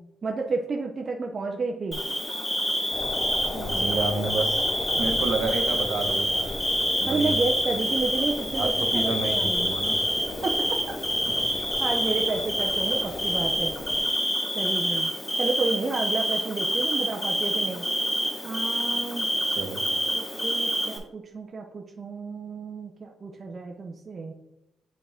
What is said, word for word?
मतलब fifty fifty तक मैं पहुंच गई थी। आपने बस मेरे को लगा नहीं था बता दो। अरे मैं गेस कर रही थी, मुझे नहीं फिफ्टी आज तो पिज़्ज़ा मैं ही दूंगा ना। आज मेरे पैसे खर्च होंगे पक्की बात है। सही नहीं, चलो कोई नहीं, अगला प्रश्न देखते हो तुम बता पाती हो कि नहीं। क्या पूछूं क्या पूछूं क्या पूछा जाए तुमसे।